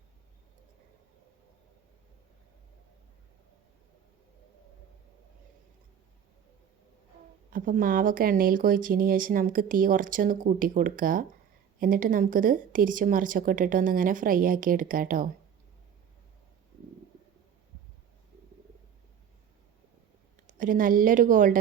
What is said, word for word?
അപ്പോൾ മാവൊക്കെ എണ്ണയിൽ കൊഴിച്ചതിന് ശേഷം നമുക്ക് തീ കുറച്ചൊന്ന് കൂട്ടി കൊടുക്കുക. എന്നിട്ട് നമുക്കിത് തിരിച്ചും മറിച്ചൊക്കെ ഇട്ടിട്ട് ഒന്നിങ്ങനെ ഫ്രൈ ആക്കി എടുക്കാം കേട്ടോ. ഒരു നല്ലൊരു ഗോൾഡൻ